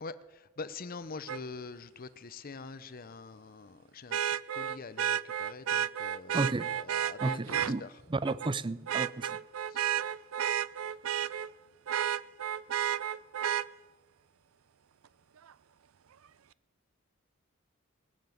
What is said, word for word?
Ouais, bah sinon moi je, je dois te laisser, hein, j'ai un, j'ai un truc colis à aller récupérer, donc Ok, euh, à ok. bientôt j'espère. Bah, à la prochaine. À la prochaine.